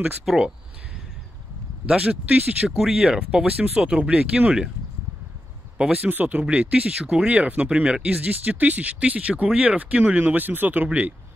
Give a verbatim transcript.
Яндекс.Про. Даже тысяча курьеров по восемьсот рублей кинули. По восемьсот рублей. Тысячу курьеров, например, из десяти тысяч, тысяча курьеров кинули на восемьсот рублей.